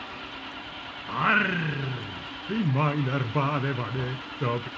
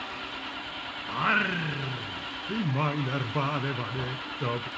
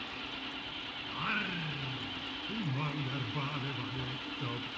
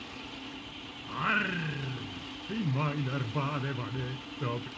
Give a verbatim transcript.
Arr, wie meiner Badewanne.